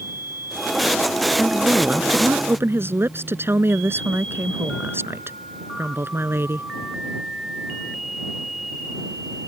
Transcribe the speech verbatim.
And Roloff did not open his lips to tell me of this when I came home last night, grumbled my lady.